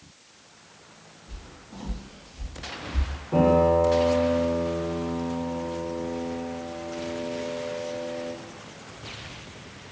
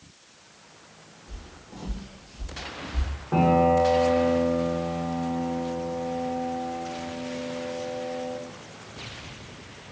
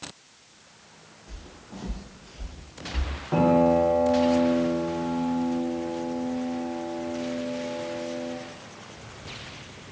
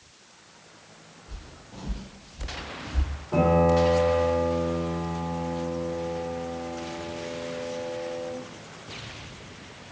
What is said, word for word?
(no speech)